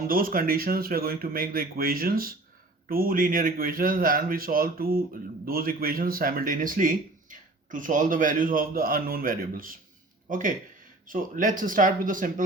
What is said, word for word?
On those conditions, we are going to make the equations, two linear equations, and we solve two those equations simultaneously to solve the values of the unknown variables. Okay, so let's start with the simple